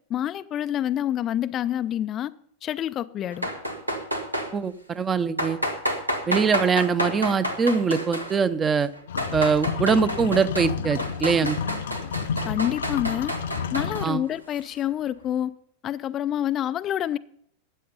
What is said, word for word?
மாலை பொழுதில வந்து அவங்க வந்துட்டாங்க அப்டின்னா, ஷட்டில் காக் விளையாடுவோம். ஓ! பரவாயில்லையே! வெளியில விளையாண்ட மாரியும் ஆச்சு. உங்களுக்கு வந்து அந்த அ உடம்புக்கும் உடற்பயிற்சி ஆச்சு இல்லையா? கண்டிப்பாங்க. நல்ல ஒரு ஆ. உடற்பயிற்சியாவும் இருக்கும். அதுக்கப்புறமா வந்து அவங்களோட